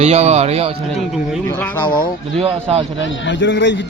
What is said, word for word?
Riau, riau, riau sao, riau sao cho nên.